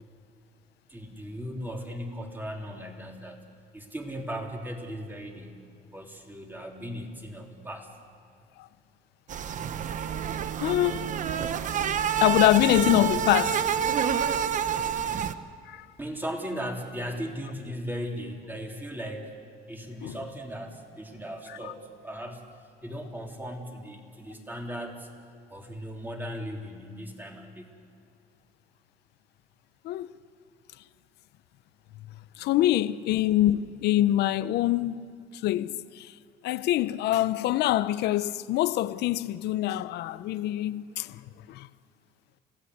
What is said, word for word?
Do, do you know of any cultural norm like that that is still being perpetrated to this very day, but should have been a thing of the past? That would have been a thing of the past. I mean, something that they are still doing to this very day that you feel like it should be something that they should have stopped. Perhaps they don't conform to the to the standards of you know modern living in this time and day. For me, in in my own place, I think um, for now, because most of the things we do now are really